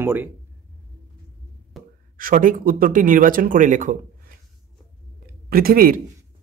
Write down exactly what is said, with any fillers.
নম্বরে সঠিক উত্তরটি নির্বাচন করে লেখো। পৃথিবীর